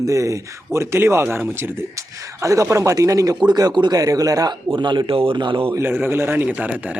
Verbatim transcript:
வந்து ஒரு தெளிவாக ஆரம்பிச்சிருது. அதுக்கப்புறம் பார்த்தீங்கன்னா நீங்கள் கொடுக்க கொடுக்க ரெகுலராக ஒரு நாள் விட்டோ ஒரு நாளோ இல்லை ரெகுலராக நீங்கள் தர தர